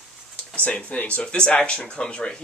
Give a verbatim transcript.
Same thing. So if this action comes right